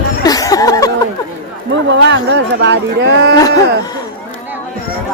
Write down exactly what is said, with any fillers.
มือบ่ว่างเด้อสบายดีเด้อ